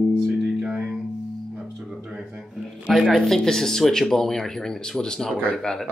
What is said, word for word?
C D gain, that doesn't do anything. I, I think this is switchable and we aren't hearing this. We'll just not okay. worry about it.